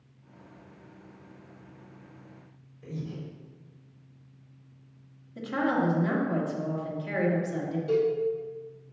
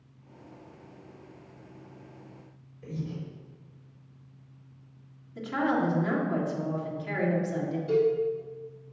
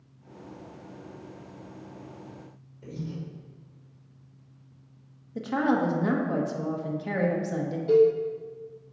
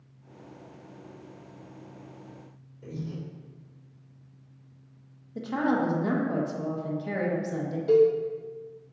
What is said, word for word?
The child is not quite so often carried upside down.